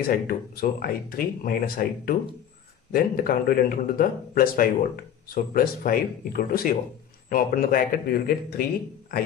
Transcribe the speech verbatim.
is I two. So I three minus I two. Then the current will enter into the plus five volt. So plus five equal to zero. Now open the bracket, we will get three I